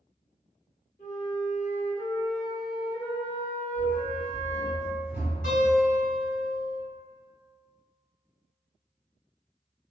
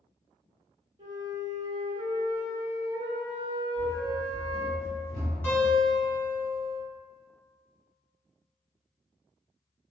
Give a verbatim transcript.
(no speech)